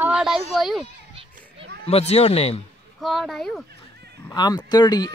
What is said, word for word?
How old are you? What's your name? How old are you? I'm thirty.